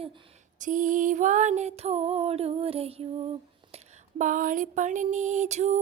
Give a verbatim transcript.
જીવન થોડું રહ્યું, બાળપણની જુ